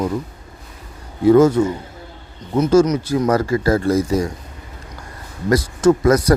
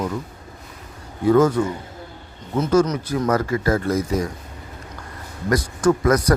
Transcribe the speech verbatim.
ఈరోజు గుంటూరు మిర్చి మార్కెట్ యార్డ్లో అయితే బెస్ట్ ప్లస్